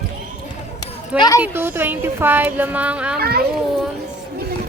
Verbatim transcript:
twenty-two, twenty-five lamang ang balloons.